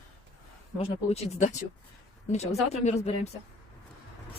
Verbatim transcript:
можна отримати здачу. Нічого, завтра ми розберемося.